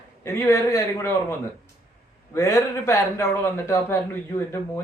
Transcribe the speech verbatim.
എനിക്ക് വേറൊരു കാര്യം കൂടെ ഓർമ്മ വന്ന്, വേറൊരു പാരന്റ് അവിടെ വന്നിട്ട് ആ പാരന്റ് അയ്യോ എന്റെ മോൻ